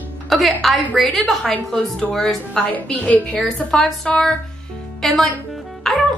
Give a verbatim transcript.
Okay, I rated Behind Closed Doors by B A Paris a five star, and like, I don't